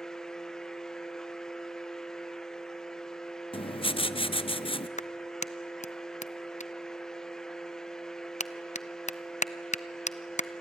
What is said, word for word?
(no speech)